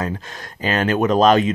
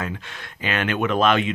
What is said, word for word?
and it would allow you